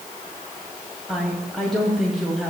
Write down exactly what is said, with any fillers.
I, I don't think you'll have